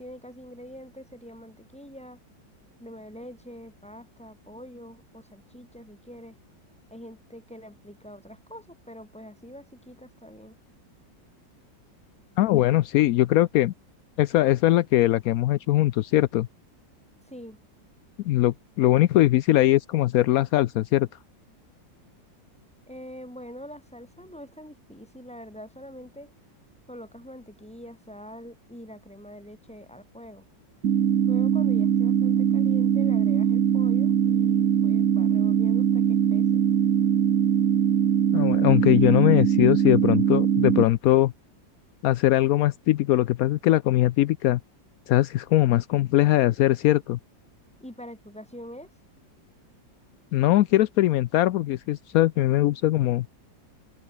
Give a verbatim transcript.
Tiene casi ingredientes, sería mantequilla, crema de leche, pasta, pollo o salchicha si quiere. Hay gente que le aplica otras cosas, pero pues así basiquita está bien. Ah, bueno, sí, yo creo que esa, esa es la que, la que hemos hecho juntos, ¿cierto? Sí, Lo, lo único difícil ahí es como hacer la salsa, ¿cierto? eh, bueno, la salsa no es tan difícil, la verdad, solamente colocas mantequilla, sal y la crema de leche al fuego. Luego cuando ya esté bastante caliente le agregas el pollo y pues va revolviendo hasta que espese. Ah, bueno, aunque yo no me decido si de pronto, de pronto hacer algo más típico. Lo que pasa es que la comida típica, sabes que es como más compleja de hacer, ¿cierto? ¿Y para qué ocasión es? No quiero experimentar porque es que tú sabes que a mí me gusta como